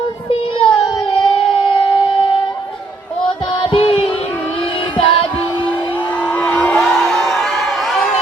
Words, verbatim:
ও দাদি